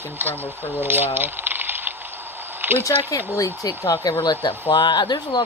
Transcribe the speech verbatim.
from her for a little while. Which I can't believe TikTok ever let that fly. There's a lot